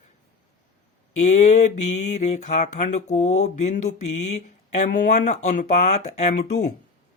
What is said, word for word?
A B रेखाखंड को बिंदु P एम वन अनुपात एम टू